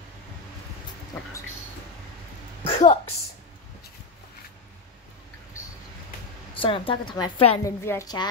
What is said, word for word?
Cooks. Sorry, I'm talking to my friend in V R chat.